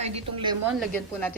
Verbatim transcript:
Ay, ditong lemon, lagyan po natin